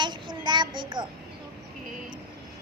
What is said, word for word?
Escunda bigo. Okay.